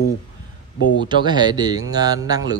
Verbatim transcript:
bù cho cái hệ điện năng lượng